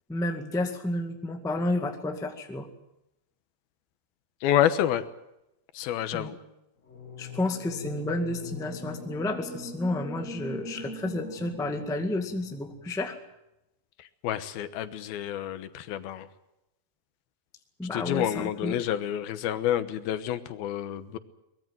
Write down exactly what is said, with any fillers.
Même gastronomiquement parlant, il y aura de quoi faire, tu vois? Ouais, c'est vrai. C'est vrai, j'avoue. Je pense que c'est une bonne destination à ce niveau-là parce que sinon, heu, moi je je serais très attiré par l'Italie aussi, mais c'est beaucoup plus cher. Ouais, c'est abusé, heu, les prix là-bas, hein. Je te Bah dis, ouais, moi, à un c'est un moment donné, peu j'avais réservé un billet d'avion pour, heu,